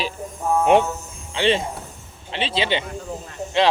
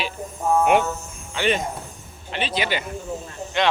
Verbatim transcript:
หกอันนี้อันนี้เจ็ดเลยเออ